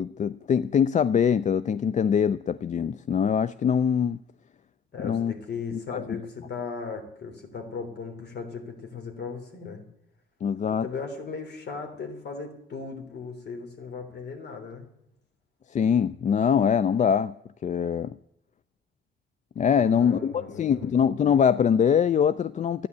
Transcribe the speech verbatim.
Tem, tem que saber, entendeu? Tem que entender do que tá pedindo, senão eu acho que não... É, não... Você tem que saber o que você tá, que você tá propondo pro ChatGPT fazer pra você, né? Exato. Eu também acho meio chato ele fazer tudo por você e você não vai aprender nada, né? Sim, não, é, não dá, porque... É, não, assim, tu não, tu não vai aprender e outra, tu não tem